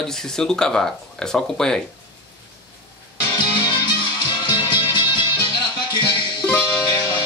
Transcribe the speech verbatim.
De Cicinho do Cavaco, é só acompanhar aí.